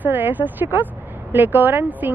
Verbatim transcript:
de esos chicos le cobran cinco